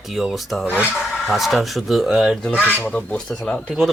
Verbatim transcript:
কি অবস্থা হবে। হাঁসটা শুধু এর জন্য ঠিকমতো বসতেছে না, ঠিকমতো